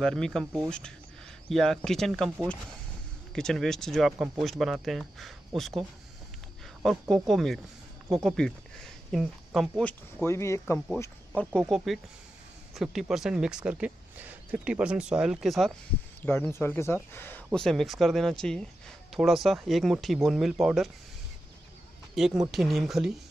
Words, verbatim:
Vermi compost या kitchen compost, kitchen waste जो आप कंपोस्ट बनाते हैं उसको, और कोकोमीट कोकोपीट। इन कंपोस्ट कोई भी एक कंपोस्ट और कोकोपीट फिफ्टी परसेंट मिक्स करके फिफ्टी परसेंट सॉइल के साथ, गार्डन सॉइल के साथ उसे मिक्स कर देना चाहिए। थोड़ा सा एक मुट्ठी बोन मिल पाउडर, एक मुट्ठी नीम खली